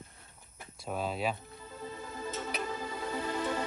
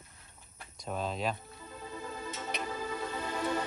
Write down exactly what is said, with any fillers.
So uh, yeah.